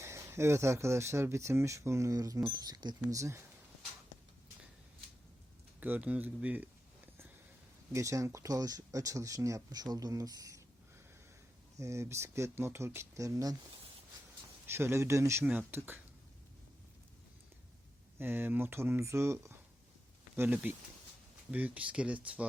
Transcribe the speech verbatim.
Evet arkadaşlar, bitirmiş bulunuyoruz motosikletimizi. Gördüğünüz gibi geçen kutu açılışını yapmış olduğumuz e, bisiklet motor kitlerinden şöyle bir dönüşüm yaptık. E, motorumuzu böyle bir büyük iskelet var.